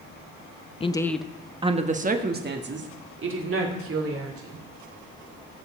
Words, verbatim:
Indeed, under the circumstances, it is no peculiarity.